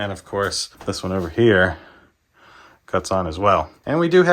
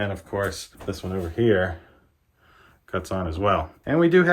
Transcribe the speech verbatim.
And of course, this one over here cuts on as well. And we do have